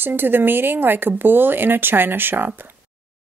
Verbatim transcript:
Into the meeting like a bull in a china shop.